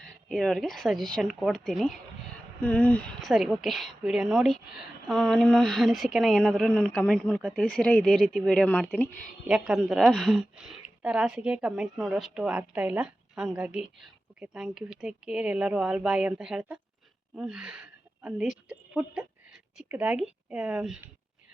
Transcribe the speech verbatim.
ಇರೋರಿಗೆ ಸಜೆಷನ್ ಕೊಡ್ತೀನಿ. ಸರಿ, ಓಕೆ. ವಿಡಿಯೋ ನೋಡಿ ನಿಮ್ಮ ಅನಿಸಿಕೆನ ಏನಾದರೂ ನನ್ನ ಕಮೆಂಟ್ ಮೂಲಕ ತಿಳಿಸಿದ್ರೆ ಇದೇ ರೀತಿ ವಿಡಿಯೋ ಮಾಡ್ತೀನಿ. ಯಾಕಂದ್ರೆ ತರಾಸಿಗೆ ಕಮೆಂಟ್ ನೋಡೋಷ್ಟು ಆಗ್ತಾಯಿಲ್ಲ, ಹಾಗಾಗಿ. Okay, thank you, take care. ಎಲ್ಲರೂ ಆಲ್ ಬಾಯ್ ಅಂತ ಹೇಳ್ತಾ ಒಂದಿಷ್ಟು ಪುಟ್ಟ ಚಿಕ್ಕದಾಗಿ